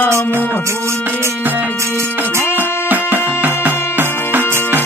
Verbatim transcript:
होने लगी है।